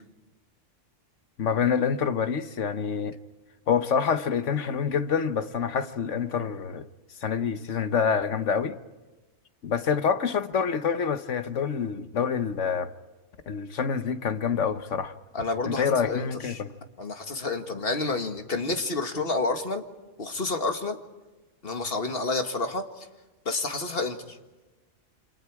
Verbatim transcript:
ما بين الانتر وباريس يعني. هو بصراحة الفرقتين حلوين جدا، بس انا حاسس الانتر السنة دي السيزون ده جامدة قوي. بس هي بتعك شوية في الدوري الايطالي، بس هي في الدوري الدوري الشامبيونز ليج كانت جامدة قوي بصراحة. انا برضو انت ايه رأيك، حاسسها مين ممكن انتر. يكون؟ انا حاسسها انتر، مع ان ما يعني كان نفسي برشلونة او ارسنال، وخصوصا ارسنال، ان هم صعبين عليا بصراحة. بس حاسسها انتر.